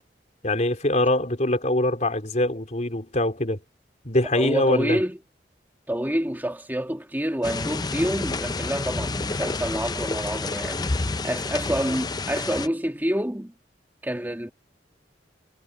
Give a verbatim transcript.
يعني في آراء بتقول لك أول أربع أجزاء وطويل وبتاع وكده، دي هو حقيقة ولا؟ طويل، طويل وشخصياته كتير وهتدوب فيهم، لكن لا طبعا مسلسل عظمة العظمة يعني. أس أسوأ أسوأ موسم فيهم كان